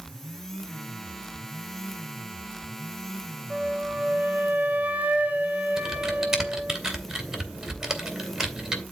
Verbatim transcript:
(no speech)